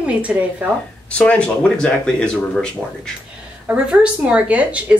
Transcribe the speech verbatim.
Me today, Phil. So Angela, what exactly is a reverse mortgage? A reverse mortgage is